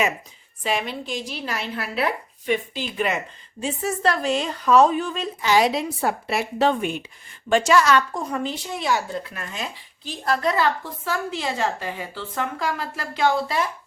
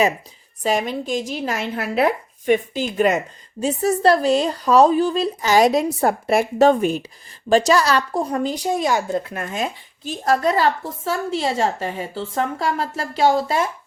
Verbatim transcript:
seven kilograms nine hundred fifty gram. This is the way how you will add and subtract the wait. बच्चा आपको हमेशा याद रखना है कि अगर आपको सम दिया जाता है तो सम का मतलब क्या होता है,